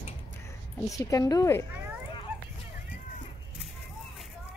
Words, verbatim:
And she can do it.